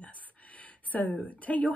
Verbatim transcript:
Yes. So take your